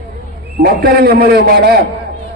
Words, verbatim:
மக்களின் எம்எல்ஏமான